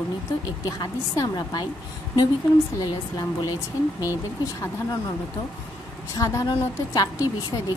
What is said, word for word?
বর্ণিত একটি হাদিসে আমরা পাই নবী করিম সাল্লাল্লাহু আলাইহি ওয়াসাল্লাম বলেছেন, মেয়েদেরকে সাধারণত সাধারণত চারটি বিষয়